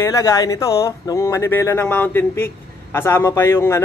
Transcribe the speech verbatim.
Lagay nito oh, nung manibela ng Mountain Peak. Kasama pa yung ano